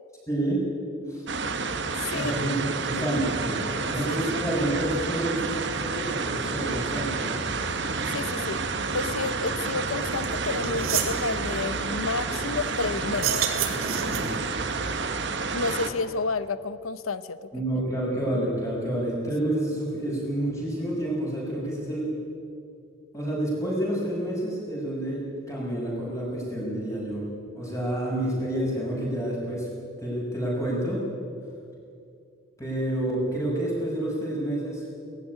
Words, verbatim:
C. No sé si eso valga con constancia. ¿Tú qué No, piensas? claro que vale, claro que vale. Tres meses es, su- es muchísimo tiempo, o sea, creo que ese es el, o sea, después de los tres meses es donde cambia la, cu- la cuestión, diría yo. O sea, a mi experiencia, ¿no? Que ya después te, te la cuento, pero creo que después de los tres meses